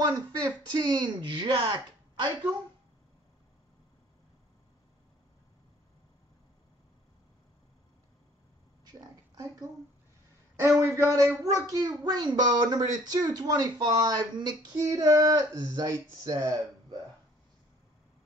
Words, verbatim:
one fifteen Jack Eichel. Jack Eichel. And we've got a rookie rainbow, number to two twenty-five, Nikita Zaitsev.